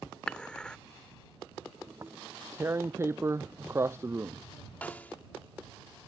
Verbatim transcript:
Tearing paper across the room.